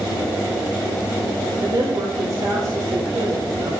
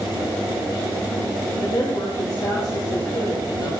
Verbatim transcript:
The network is fastest and good.